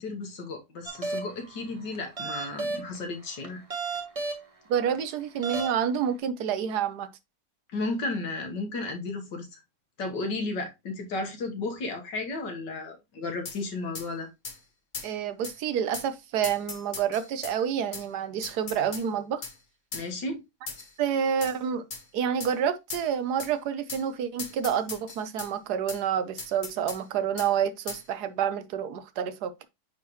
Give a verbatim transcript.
كتير بالسجق، بس سجق كيري دي لأ، ما ما حصلتش يعني. جرّبي شوفي في المنيو عنده ممكن تلاقيها عامةً. ممكن ممكن أدّي له فرصة. طب قولي لي بقى، أنتِ بتعرفي تطبخي أو حاجة والّا ما جرّبتيش الموضوع ده؟ آآ بُصّي للأسف آه، ما جرّبتش أوي، يعني ما عنديش خبرة أوي في المطبخ، ماشي. بس آمم يعني جرّبت مرّة كل فين وفين كده أطبخ مثلًا مكرونة بالصلصة أو مكرونة white sauce باحب أعمل طرق مختلفة وكده.